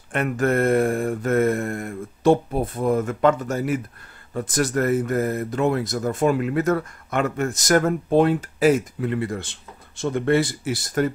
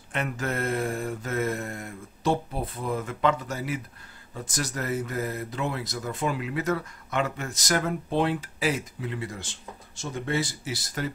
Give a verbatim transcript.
and the, the top of uh, the part that I need that says the, in the drawings that are four millimeter are seven point eight millimeters. So the base is three